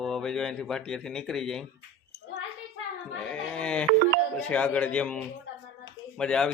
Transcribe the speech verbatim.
તો હવે જો અહીંથી ભાટિયાથી નીકળી જાય પછી આગળ જેમ મજા આવી